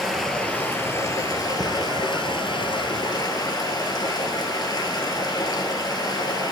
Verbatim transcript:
(no speech)